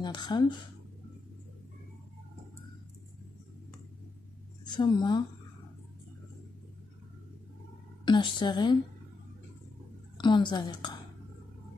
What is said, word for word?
من الخلف ثم نشتغل منزلقة.